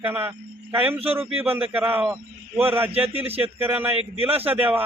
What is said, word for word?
कारखाना कायमस्वरूपी बंद करावा व राज्यातील शेतकऱ्यांना एक दिलासा द्यावा